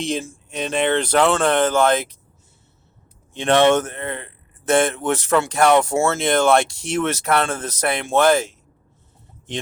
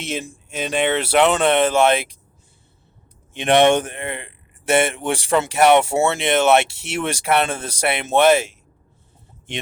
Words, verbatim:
in in Arizona, like, you know, that was from California, like he was kind of the same way.